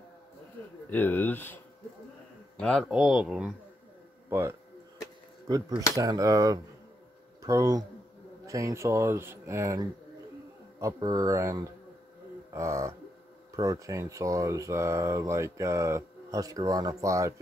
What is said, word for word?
is, not all of them, but good percent of pro chainsaws and upper end uh, pro chainsaws uh, like uh, Husqvarna five